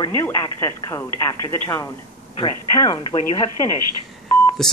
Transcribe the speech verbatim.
Or new access code after the tone. Press pound when you have finished.